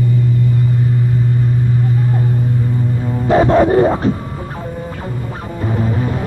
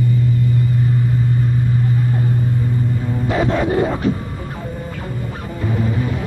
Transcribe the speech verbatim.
Demoniac!